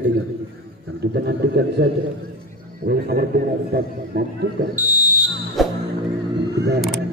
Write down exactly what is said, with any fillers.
Tentu nantikan saja. Oleh kabar bola nantikan. Kita